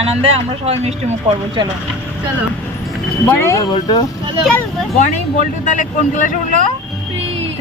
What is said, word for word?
আনন্দে আমরা সবাই মিষ্টি মুখ করবো। চলো চলো বনি বল্টু তাহলে কোন ক্লাসে উঠলো?